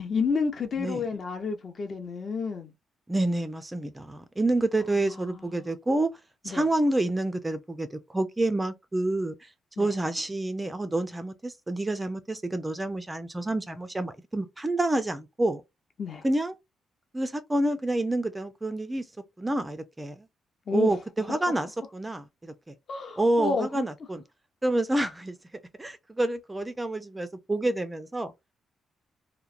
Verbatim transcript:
있는 그대로의 네. 나를 보게 되는. 네네. 맞습니다. 있는 그대로의 저를 보게 아. 되고 네. 상황도 있는 그대로 보게 되고 거기에 막 그 저 네. 자신의 '어 넌 잘못했어. 네가 잘못했어. 이건 너 잘못이야.' 아니면 '저 사람 잘못이야.' 막 이렇게 막 판단하지 않고 네. 그냥 그 사건을 그냥 있는 그대로 '그런 일이 있었구나.' 이렇게. 오. '어 그때 화가 났었구나.' 이렇게. '어 어. 화가 났군.' 그러면서 이제 그거를 거리감을 주면서 보게 되면서